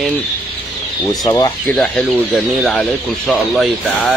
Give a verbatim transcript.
وصباح كده حلو جميل عليكم ان شاء الله تعالى.